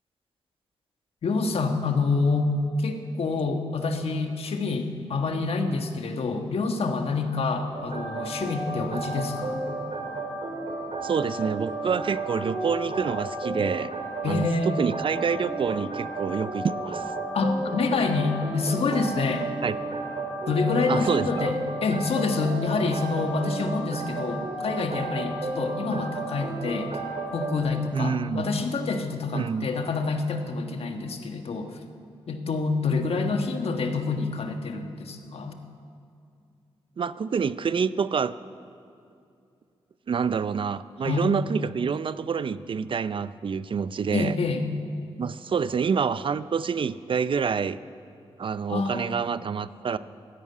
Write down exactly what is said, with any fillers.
りょうさん、あの、結構私、趣味あまりないんですけれど、りょうさんは何か、あの、趣味ってお持ちですか？そうですね。僕は結構旅行に行くのが好きで、あの、特にええ。海外旅行に結構よく行きます。あ、海外に、すごいですね。はい。どれぐらいのあ、そうですか。頻度で、え、そうです。やはり、その、私思うんですけど、海外ってやっぱりちょっと今は高いので、航空代とうか、ん。私にとってはちょっと高くて、うん。なかなか行きたくても行けないんですけれど、えっと、どれぐらいの頻度でどこに行かれてるんですか？まあ、特に国とか、なんだろうな。まあ、いろんな、とにかくいろんなところに行ってみたいなっていう気持ちええ、で、ええ。まあ、そうですね。今は半年に一回ぐらい、あの、お金がまあああ、貯まったら